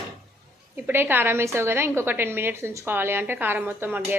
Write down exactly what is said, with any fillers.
ఇప్పుడే కారం వేసావు కదా, ఇంకొక టెన్ మినిట్స్ ఉంచుకోవాలి, అంటే కారం మొత్తం మగ్గే